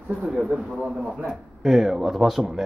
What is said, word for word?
設備は全部整ってますね。ええ、あと場所もね。